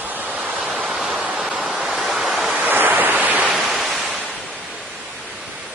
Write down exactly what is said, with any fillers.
(no speech)